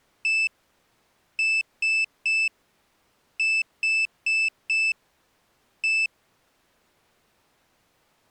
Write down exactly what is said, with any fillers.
(no speech)